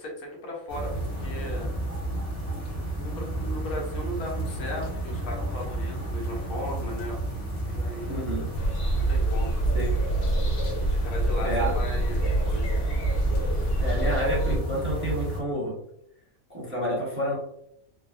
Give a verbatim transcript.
sempre para fora, porque no, no Brasil não dá muito certo, porque os caras valorizam da mesma forma, né? Aí, uhum. Não tem como, tem. Os caras de lá é. São mais... É, a minha área, por enquanto, não tem muito como, como trabalhar para fora.